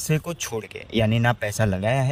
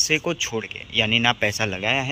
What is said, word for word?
पैसे को छोड़ के, यानी ना पैसा लगाया है